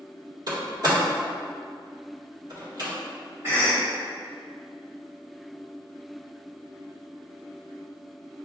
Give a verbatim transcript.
(no speech)